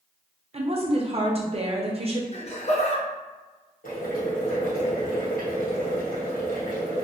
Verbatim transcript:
And wasn't it hard to bear that you should